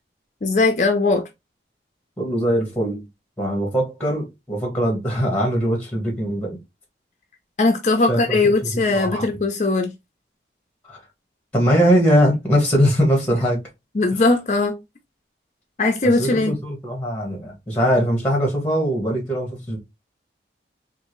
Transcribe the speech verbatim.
ازيك؟ ايه الاخبار؟ كله زي الفل. بفكر بفكر اعمل رواتش في بريكنج باد. انا كنت بفكر شايف ايه اشوف واتش بيتر بصراحه. كول سول. طب ما هي هي يعني نفس ال... نفس الحاجه. بالظبط اه. عايز بس تريواتش بيتر كول ليه؟ سول بصراحه يعني مش عارف، مش لاقي حاجه اشوفها وبقالي كتير أوي ما شفتش.